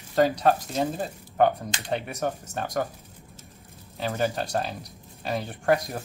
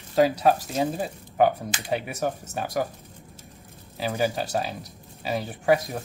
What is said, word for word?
don't touch the end of it, apart from to take this off, it snaps off. And we don't touch that end. And then you just press your